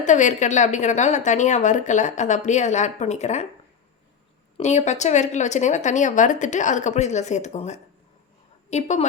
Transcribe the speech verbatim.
வறுத்த வேர்க்கடலை அப்படிங்கிறதுனால நான் தனியாக வறுக்கலை, அதை அப்படியே அதில் ஆட் பண்ணிக்கிறேன். நீங்கள் பச்சை வேர்க்கடலை வச்சுருந்தீங்கன்னா தனியாக வறுத்துட்டு அதுக்கப்புறம் இதில் சேர்த்துக்கோங்க. இப்போ